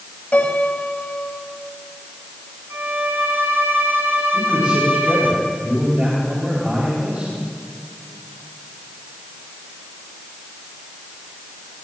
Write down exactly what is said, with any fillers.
You could sit together, you and that number, I and this.